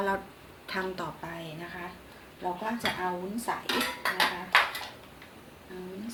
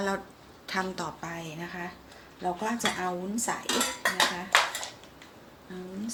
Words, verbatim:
เราทำต่อไปนะคะเราก็จะเอาวุ้นใสนะคะเอาวุ้น